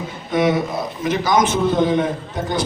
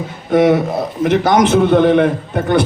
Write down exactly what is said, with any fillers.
म्हणजे काम सुरू झालेलं आहे त्या क्लस्टर